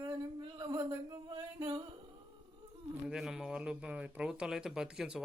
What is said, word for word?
అదేనమ్మా, వాళ్ళు ప్రభుత్వాలు అయితే బతికించు.